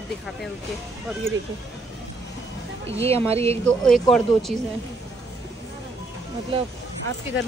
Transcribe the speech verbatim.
दिखाते हैं रुके। और ये देखो, ये हमारी एक दो एक और दो चीज़ें, मतलब आपके घर